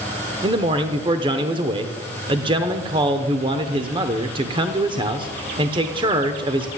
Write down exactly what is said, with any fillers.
In the morning, before Johnny was awake, a gentleman called who wanted his mother to come to his house and take charge of his